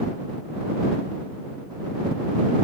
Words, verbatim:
(no speech)